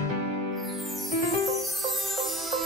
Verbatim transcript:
(no speech)